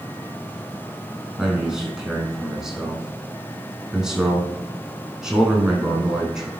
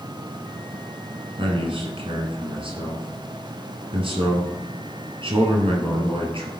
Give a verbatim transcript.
I need to care for myself. And so children may go into like